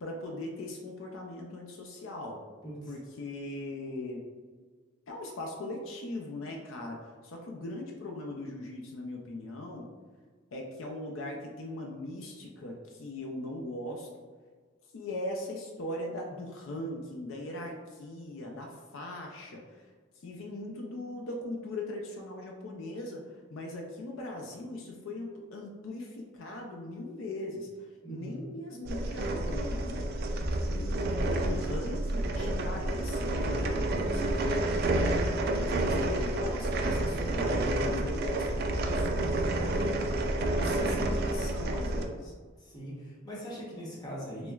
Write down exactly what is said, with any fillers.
para poder ter esse comportamento antissocial, porque é um espaço coletivo, né, cara? Só que o grande problema do jiu-jitsu, na minha opinião, é que é um lugar que tem uma mística que eu não gosto, que é essa história da, do ranking, da hierarquia, da faixa, que vem muito do, da cultura tradicional japonesa, mas aqui no Brasil isso foi amplificado mil vezes. Nem mesmo Sim, mas você acha que nesse caso aí